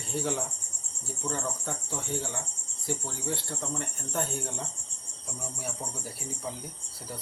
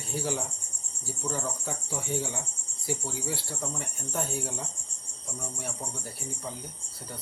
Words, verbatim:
हो गला जे पूरा रक्ताक्त हो गला से परिवेशटा तमाने एंता हो गला तमाने मुई आपन को देखि नहीं पारली सेटा